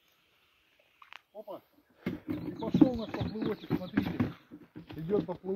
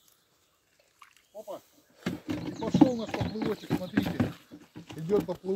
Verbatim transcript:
Опа. И пошел наш поплывочек, смотрите. Идет поплывочек.